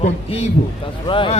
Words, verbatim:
from evil. That's right.